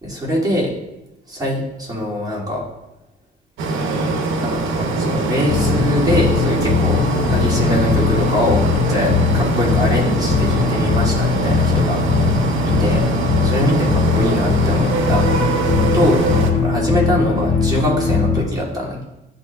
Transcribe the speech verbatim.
で、それで、最、その、なんか、なんだったかな、そのベースで、そういう結構、激しめの曲とかを、じゃあ、かっこよくアレンジして弾いてみましたみたいな人がいて、それ見てかっこいいなって思ったのと、始めたのが中学生の時だったんだ